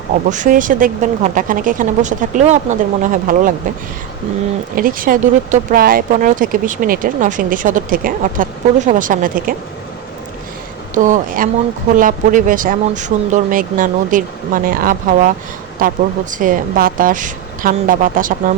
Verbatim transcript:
অবশ্যই এসে দেখবেন। ঘন্টাখানেক এখানে বসে থাকলেও আপনাদের মনে হয় ভালো লাগবে। রিকশায় দূরত্ব প্রায় পনেরো থেকে বিশ মিনিটের নরসিংদী সদর থেকে, অর্থাৎ পৌরসভার সামনে থেকে। তো এমন খোলা পরিবেশ, এমন সুন্দর মেঘনা নদীর মানে আবহাওয়া, তারপর হচ্ছে বাতাস, ঠান্ডা বাতাস আপনার